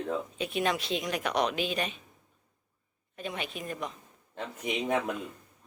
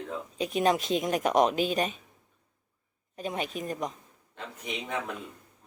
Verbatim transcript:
จะกินน้ำเค็งอะไรก็ออกดีได้เขาจะมาให้กินจะบอกน้ำเค็งนะมัน